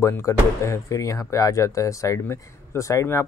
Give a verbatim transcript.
बंद कर देते हैं। फिर यहाँ पे आ जाता है साइड में, तो साइड में आप